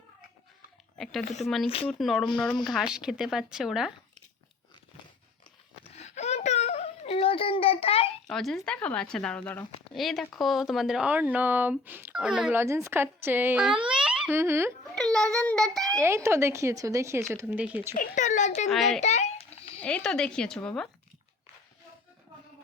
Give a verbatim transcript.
একটা দুটো মানে একটু নরম নরম ঘাস খেতে পাচ্ছে ওরা। লজেন্স দেখাবো? আচ্ছা দাঁড়ো দাঁড়ো, এই দেখো তোমাদের অর্ণব, অর্ণব লজেন্স খাচ্ছে। হুম হুম এই তো দেখিয়েছো দেখিয়েছো তুমি দেখিয়েছো, এই তো দেখিয়েছো বাবা।